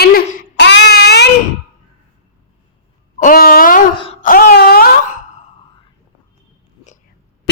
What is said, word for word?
N N O O P